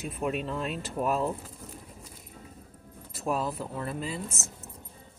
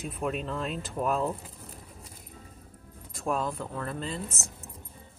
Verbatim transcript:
two forty-nine, twelve, twelve the ornaments,